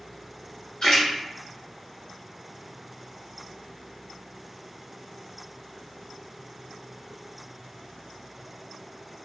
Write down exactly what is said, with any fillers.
(no speech)